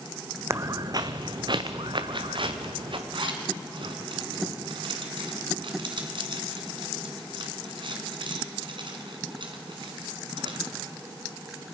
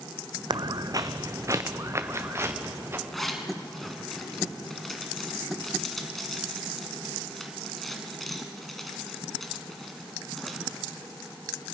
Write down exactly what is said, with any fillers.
(no speech)